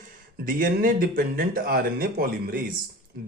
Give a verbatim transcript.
D N A dependent R N A polymerase.